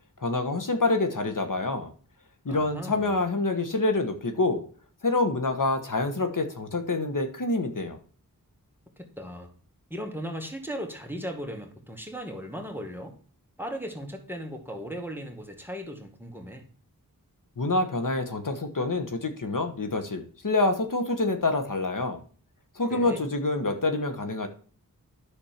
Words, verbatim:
변화가 훨씬 빠르게 자리 잡아요. 이런 아하. 참여와 협력이 신뢰를 높이고 새로운 문화가 자연스럽게 정착되는 데 큰 힘이 돼요. 그렇겠다. 이런 변화가 실제로 자리 잡으려면 보통 시간이 얼마나 걸려? 빠르게 정착되는 곳과 오래 걸리는 곳의 차이도 좀 궁금해. 문화 변화의 정착 속도는 조직 규모, 리더십, 신뢰와 소통 수준에 따라 달라요. 소규모 그래? 조직은 몇 달이면 가능하지만